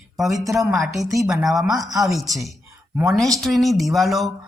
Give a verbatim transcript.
પવિત્ર માટીથી બનાવવામાં આવી છે. મોનેસ્ટ્રીની દિવાલો